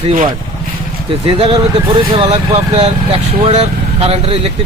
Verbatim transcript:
three watt যে জায়গার মধ্যে পরিষেবা লাগবে আপনার একশো ওয়াটের কারেন্টের ইলেকট্রিক